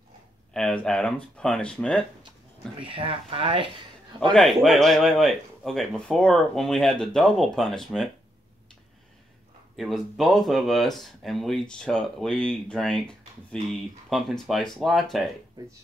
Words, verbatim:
as Adam's punishment. Yeah, I... Okay, wait, wait, wait, wait. Okay, before, when we had the double punishment, it was both of us, and we ch we drank the pumpkin spice latte. Which